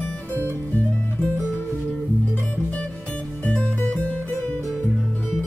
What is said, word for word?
(no speech)